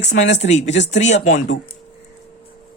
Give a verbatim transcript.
six minus three, which is three upon two.